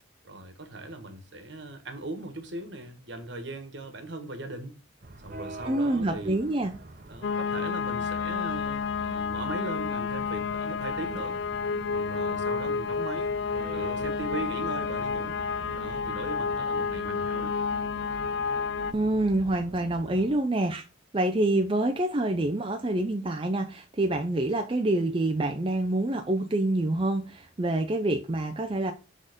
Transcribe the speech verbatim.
Rồi có thể là mình sẽ, ơ, ăn uống một chút xíu nè, dành thời gian cho bản thân và gia đình. Xong rồi sau Ừm, đó hợp lý thì, nha. ờ, có thể là mình sẽ, ơ, ờ, mở máy lên làm thêm việc cỡ một hai tiếng nữa, xong rồi sau đó mình đóng máy, ờ, xem ti vi, nghỉ ngơi và đi ngủ. Đó, thì đối với mình đó là một ngày hoàn hảo đó. Ừm, hoàn toàn đồng ý luôn nè. Vậy thì với cái thời điểm ở thời điểm hiện tại nè, thì bạn nghĩ là cái điều gì bạn đang muốn là ưu tiên nhiều hơn về cái việc mà có thể là